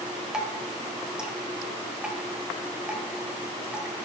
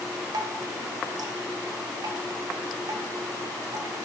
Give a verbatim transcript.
(no speech)